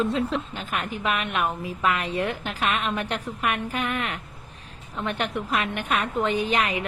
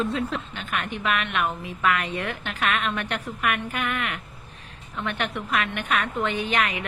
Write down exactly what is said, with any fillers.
เพื่อนๆนะคะที่บ้านเรามีปลาเยอะนะคะเอามาจากสุพรรณค่ะเอามาจากสุพรรณนะคะตัวใหญ่ๆเลย